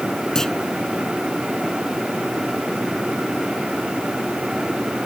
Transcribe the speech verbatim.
(no speech)